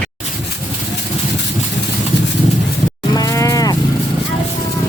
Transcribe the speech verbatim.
มาก